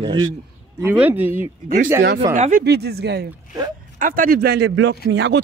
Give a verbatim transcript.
Yes. You, you went the Christian farm. Have you beat this guy? After the blind, they blocked me. I go